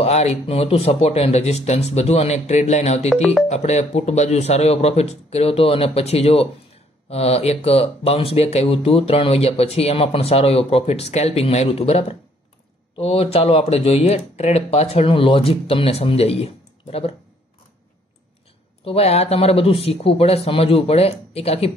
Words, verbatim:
આ રીતનું હતું સપોર્ટ એન્ડ રેઝિસ્ટન્સ બધું, અને એક ટ્રેડ લાઇન આવતી હતી. આપણે પુટ બાજુ સારો એવો પ્રોફિટ કર્યો હતો, અને પછી જો એક બાઉન્સ બેક આવ્યું હતું ત્રણ વાગ્યા પછી, એમાં પણ સારો એવો પ્રોફિટ સ્કેલ્પિંગમાં આવ્યું હતું. બરાબર, તો ચાલો આપણે જોઈએ ટ્રેડ પાછળનું લોજિક તમને સમજાવીએ. બરાબર, તો ભાઈ આ તમારે બધું શીખવું પડે, સમજવું પડે. એક આખી